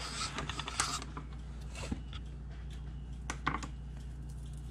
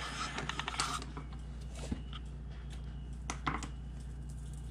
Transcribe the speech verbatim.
(no speech)